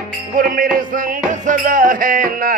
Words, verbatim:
गुर मेरे संग सदा है ना